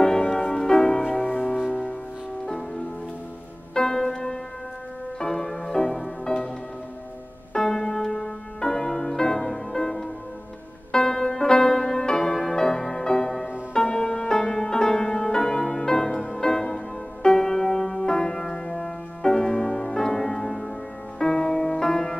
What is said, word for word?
(no speech)